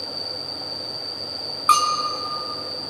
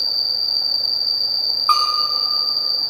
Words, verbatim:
(no speech)